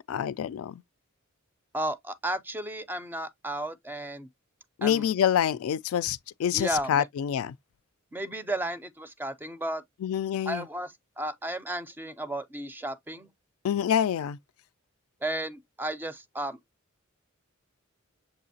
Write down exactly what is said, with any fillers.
I don't know. Oh, uh, actually, I'm not out, and I'm Maybe the line it was it's just yeah. May, cutting. Yeah. maybe the line it was cutting, but Mm-hmm, yeah, I yeah. was uh, I am answering about the shopping, Mm-hmm, yeah, yeah. and I just um